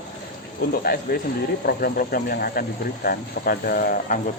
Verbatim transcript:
Untuk K S B I sendiri, program-program yang akan diberikan kepada anggota